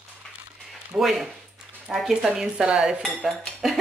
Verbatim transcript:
Bueno, aquí está mi ensalada de fruta.